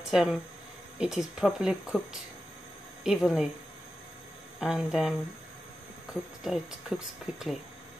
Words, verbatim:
um, it is properly cooked evenly and um, cooked, it cooks quickly.